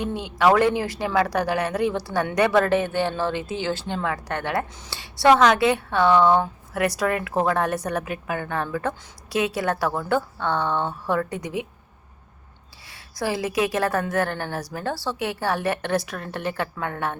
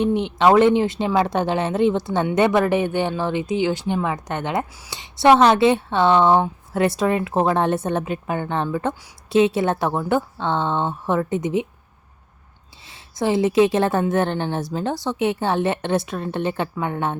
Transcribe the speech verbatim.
ಇನ್ನು ಅವಳೇನು ಯೋಚನೆ ಮಾಡ್ತಾ ಇದ್ದಾಳೆ ಅಂದರೆ ಇವತ್ತು ನನ್ನದೇ ಬರ್ಡೇ ಇದೆ ಅನ್ನೋ ರೀತಿ ಯೋಚನೆ ಮಾಡ್ತಾ ಇದ್ದಾಳೆ. ಸೊ ಹಾಗೆ ರೆಸ್ಟೋರೆಂಟ್ಗೆ ಹೋಗೋಣ, ಅಲ್ಲೇ ಸೆಲೆಬ್ರೇಟ್ ಮಾಡೋಣ ಅಂದ್ಬಿಟ್ಟು ಕೇಕ್ ಎಲ್ಲ ತೊಗೊಂಡು ಹೊರಟಿದ್ದೀವಿ. ಸೊ ಇಲ್ಲಿ ಕೇಕ್ ಎಲ್ಲ ತಂದಿದ್ದಾರೆ ನನ್ನ ಹಸ್ಬೆಂಡು. ಸೊ ಕೇಕ್ ಅಲ್ಲೇ ರೆಸ್ಟೋರೆಂಟಲ್ಲೇ ಕಟ್ ಮಾಡೋಣ ಅಂತ